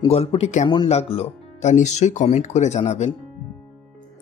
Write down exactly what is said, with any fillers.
গল্পটি কেমন লাগলো তা নিশ্চয়ই কমেন্ট করে জানাবেন।